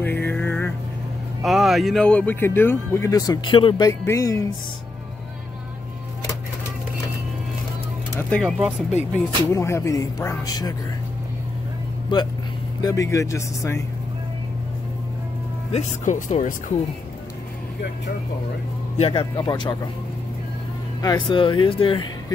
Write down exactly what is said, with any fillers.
Where? Ah, you know what we can do? We can do some killer baked beans. I think I brought some baked beans too. We don't have any brown sugar, but they'll be good just the same. This store is cool. You got charcoal, right? Yeah, I got. I brought charcoal. All right, so here's their.